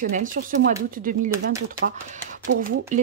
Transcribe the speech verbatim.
sur ce mois d'août deux mille vingt-trois pour vous les